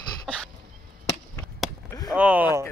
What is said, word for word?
Oh.